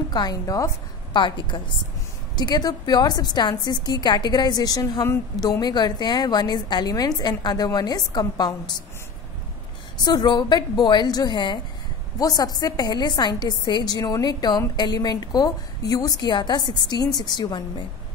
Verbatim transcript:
Kind of particles. ठीक है, तो प्योर सब्सटेंसेस की कैटेगराइजेशन हम दो में करते हैं, one is elements and other one is compounds. So Robert boil जो है वो सबसे पहले साइंटिस्ट थे जिन्होंने टर्म एलिमेंट को यूज किया था सिक्सटीन सिक्सटी वन में।